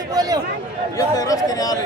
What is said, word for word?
रस्त्याने आले